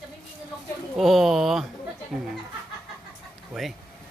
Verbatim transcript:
จะไม่มีเงินลงทุนโอ้โหเว้ย